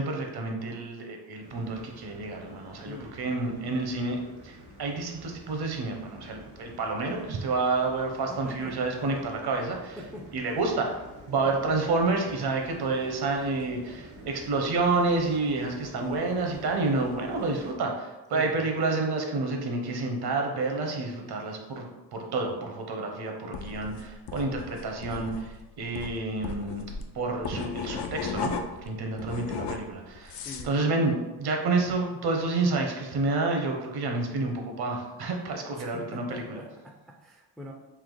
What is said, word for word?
perfectamente el, el punto al que quiere llegar, hermano. O sea, yo creo que en, en el cine hay distintos tipos de cine, hermano. O sea, el, el palomero, que usted va a ver Fast and Furious a desconectar la cabeza y le gusta. Va a ver Transformers y sabe que todo es eh, explosiones y viejas que están buenas y tal, y uno, bueno, lo disfruta. Pero hay películas en las que uno se tiene que sentar, verlas y disfrutarlas por, por todo, por fotografía, por guión, por interpretación, eh, por su, el subtexto que intenta transmitir la película. Entonces, ven, ya con esto, todos estos insights que usted me da, yo creo que ya me inspiré un poco para pa escoger ahorita una película. Bueno.